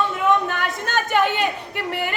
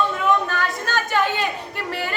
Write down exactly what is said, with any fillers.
रोम नाचना चाहिए कि मेरे